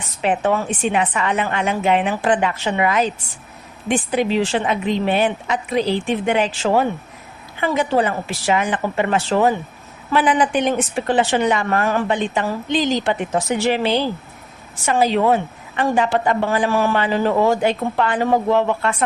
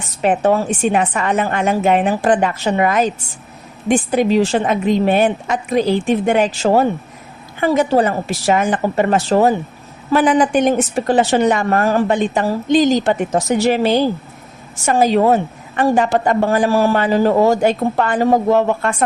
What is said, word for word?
aspeto ang isinasaalang-alang gaya ng production rights, distribution agreement at creative direction. Hanggat walang opisyal na kumpirmasyon, mananatiling espekulasyon lamang ang balitang lilipat ito sa G M A. Sa ngayon, ang dapat abangan ng mga manonood ay kung paano magwawakas